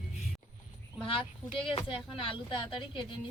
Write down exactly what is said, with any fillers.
ভাত ফুটে গেছে, এখন আলু তাড়াতাড়ি কেটে নি।